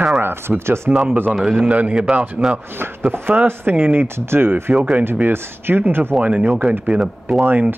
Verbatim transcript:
carafes with just numbers on it. They didn't know anything about it. Now, the first thing you need to do if you're going to be a student of wine and you're going to be in a blind